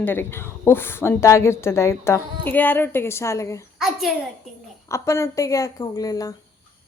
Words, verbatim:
ಉಫ್ ಅಂತ ಆಗಿರ್ತದೆ ಆಯ್ತಾ. ಈಗ ಯಾರೊಟ್ಟಿಗೆ ಶಾಲೆಗೆ? ಅಪ್ಪನೊಟ್ಟಿಗೆ ಯಾಕೆ ಹೋಗ್ಲಿಲ್ಲ?